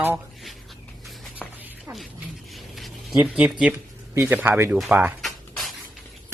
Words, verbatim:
จิ๊บจิ๊บจิ๊บพี่จะพาไปดูปลา